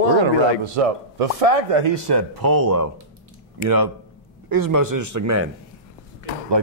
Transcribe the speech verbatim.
We're going to wrap this up. The fact that he said polo, you know, he's the most interesting man. Like.